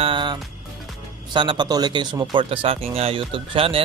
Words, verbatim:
sana patuloy kayong sumuporta sa aking uh, YouTube channel.